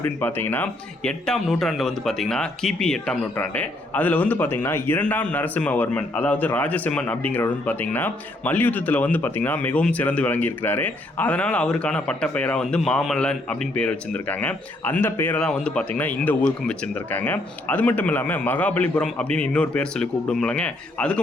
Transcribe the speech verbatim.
அப்படின்னு பார்த்தீங்கன்னா எட்டாம் நூற்றாண்டில் வந்து பார்த்தீங்கன்னா கிபி எட்டாம் நூற்றாண்டு அதில் வந்து பார்த்தீங்கன்னா இரண்டாம் நரசிம்மவர்மன் அதாவது ராஜசிம்மன் அப்படிங்கிறவர் வந்து பார்த்தீங்கன்னா மல்யுத்தத்தில் வந்து பார்த்தீங்கன்னா மிகவும் சிறந்து விளங்கியிருக்கிறாரு. அதனால் அவருக்கான பட்ட பெயராக வந்து மாமல்லன் அப்படின்னு பேர் வச்சுருந்துருக்காங்க. அந்த பேரை தான் வந்து பார்த்தீங்கன்னா இந்த ஊருக்கும் வச்சுருந்துருக்காங்க. அது மட்டும் இல்லாமல் மகாபலிபுரம் அப்படின்னு இன்னொரு பேர் சொல்லி கூப்பிடும்லங்க, அதுக்கு